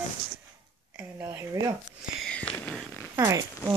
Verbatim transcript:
And uh, here we go. Alright, well.